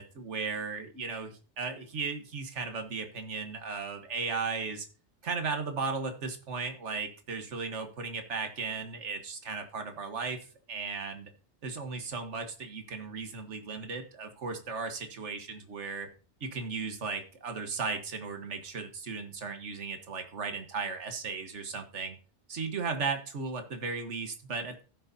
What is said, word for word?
where you know uh, he he's kind of of the opinion of A I is kind of out of the bottle at this point. Like there's really no putting it back in. It's just kind of part of our life, and there's only so much that you can reasonably limit it. Of course, there are situations where you can use like other sites in order to make sure that students aren't using it to like write entire essays or something. So you do have that tool at the very least, but at